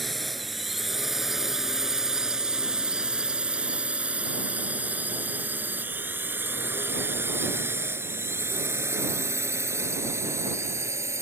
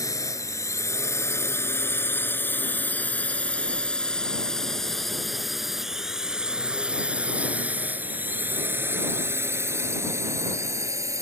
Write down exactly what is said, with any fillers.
(no speech)